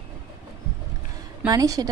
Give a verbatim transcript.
মানে সেটা